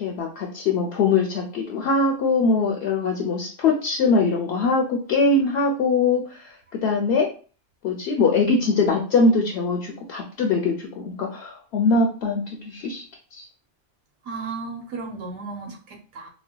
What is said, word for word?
이렇게 막 같이 뭐 보물찾기도 하고 뭐 여러 가지 뭐 스포츠 막 이런 거 하고 게임 하고 그 다음에 뭐지 뭐 애기 진짜 낮잠도 재워주고 밥도 먹여주고 그러니까 엄마 아빠한테도 휴식이지. 아, 그럼 너무너무 좋겠다.